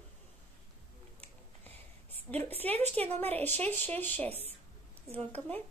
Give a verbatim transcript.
Следващия номер е шест шест шест. Звънкаме.